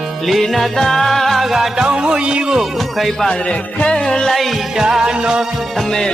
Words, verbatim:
Linada ga dong mu yi go ukai padre khelai da no ame